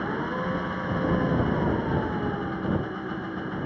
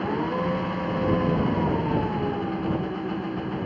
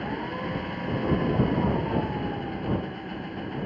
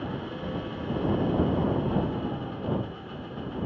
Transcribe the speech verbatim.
(no speech)